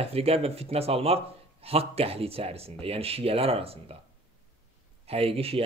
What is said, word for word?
Təfriqə və fitnə salmaq haqq əhli içərisində, yəni şiələr arasında. Həqiqi şiə